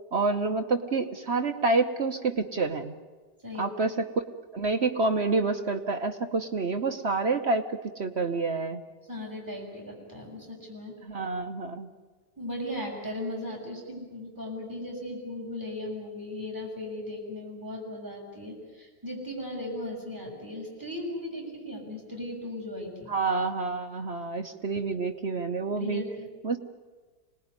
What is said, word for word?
और मतलब कि सारे टाइप के उसके पिक्चर हैं। सही आप बात। ऐसा कुछ नहीं कि कॉमेडी बस करता है, ऐसा कुछ नहीं है, वो सारे टाइप के पिक्चर कर लिया है। सारे टाइप के करता है वो, सच में। हाँ हाँ। बढ़िया एक्टर है, मजा आती है उसकी कॉमेडी। जैसे ये भूल भुलैया मूवी, हेरा फेरी देखने में बहुत मजा आती है। जितनी बार देखो हंसी आती है। स्त्री मूवी देखी थी आपने? स्त्री टू जो आई थी, हाँ हाँ हाँ, स्त्री भी देखी मैंने, वो भी। बढ़िया थी।